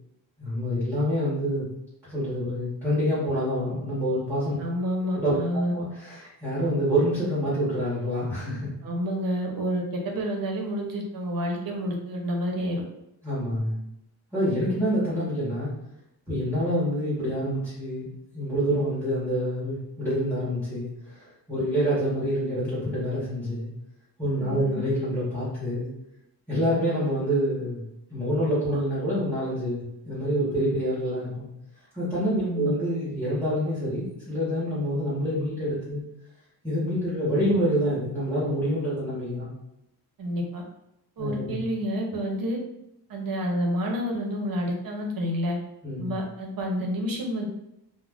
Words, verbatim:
நம்ம எல்லாமே வந்து எப்படி சொல்றது? ஒரு ட்ரெண்டிங்கா போனா தான் வரும். நம்ம ஒரு பாசம் ஆமாமா. ஆ. யாரும் வந்து ஒரு நிமிஷத்துல மாத்தி விட்டுறாங்க இப்பலாம். ஆமாங்க. ஒரு கெட்ட பேர் வந்தாலே முடிஞ்சிருச்சு. அவங்க வாழ்க்கையே முடிச்சுக்கிட்ட மாதிரி ஆயிரும். ஆமாங்க. அது எனக்கு என்ன அந்த தன்னம்பிக்கைன்னா, இப்ப என்னால வந்து இப்படி ஆரம்பிச்சு, இவ்வளோ தூரம் வந்து அந்த விடுதிலருந்து ஆரம்பிச்சு, ஒரு இளையராஜா மாரி ரெண்டு இடத்துல போயிட்டு வேலை செஞ்சு, ஒரு நாலு, அஞ்சு ம். நிலைகள் நம்மள பார்த்து, எல்லாருமே நம்ம வந்து நம்ம ஒண்ணும் இல்ல போனீங்கன்னா கூட ஒரு நாலு, அஞ்சு இது மாரி ஒரு பெரிய பெரிய ஆளுங்கலாம் இருக்கும். அந்த தன்னம்பிக்கை ஆமா. வந்து இழந்தாலுமே சரி, சில டைம் நம்ம வந்து நம்மளே மீட்டெடுத்து, இது மீட்டெடுக்க வழிமுறைகள் தான் இது. நம்மளால முடியுன்ற தன்னம்பிக்கை தான். கண்டிப்பா. இப்போ ஒரு ம். கேள்விங்க. இப்ப வந்து அந்த அந்த மாணவர் வந்து உங்கள அடிச்சாங்கன்னு சொன்னீங்கல்ல? ம். ம அப்ப அந்த நிமிஷம் வந்து